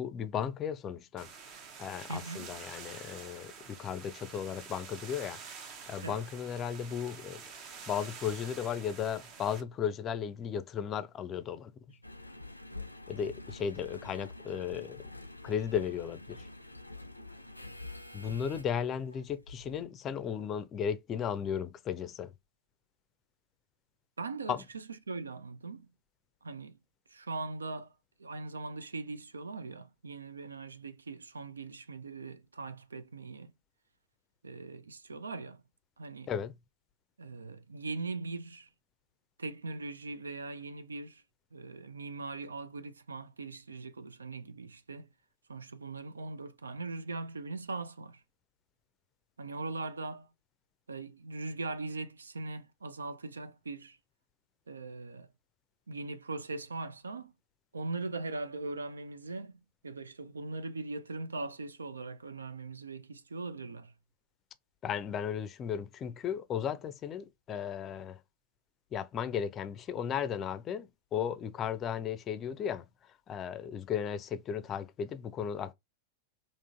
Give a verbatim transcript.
Bu bir banka ya sonuçta. Ee, aslında yani e, yukarıda çatı olarak banka duruyor ya. E, bankanın herhalde bu e, bazı projeleri var ya da bazı projelerle ilgili yatırımlar alıyor da olabilir. Ya da şeyde kaynak e, kredi de veriyor olabilir. Bunları değerlendirecek kişinin sen olman gerektiğini anlıyorum kısacası. Ben de A- açıkçası şöyle anladım. Hani şu anda aynı zamanda şey de istiyorlar ya, yeni enerjideki son gelişmeleri takip etmeyi e, istiyorlar ya. Hani Evet. e, yeni bir teknoloji veya yeni bir e, mimari algoritma geliştirecek olursa ne gibi işte. Sonuçta bunların on dört tane rüzgar türbini sahası var. Hani oralarda e, rüzgar iz etkisini azaltacak bir e, yeni proses varsa onları da herhalde öğrenmemizi ya da işte bunları bir yatırım tavsiyesi olarak önermemizi belki istiyor olabilirler. Ben ben öyle düşünmüyorum. Çünkü o zaten senin eee, yapman gereken bir şey. O nereden abi? O yukarıda hani şey diyordu ya, eee rüzgar enerji sektörünü takip edip bu konu